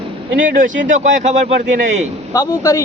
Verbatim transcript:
એની ડોશી તો કોઈ ખબર પડતી નહીં. બાબુ કરી